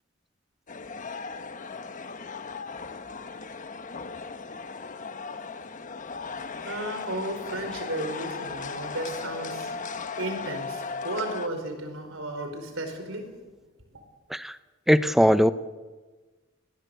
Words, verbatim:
Uh, oh, French Revolution. Uh, that sounds intense. What was it, you know, about specifically? It followed